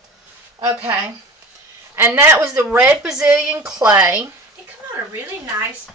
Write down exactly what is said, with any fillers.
Okay. And that was the red Brazilian clay. It come out a really nice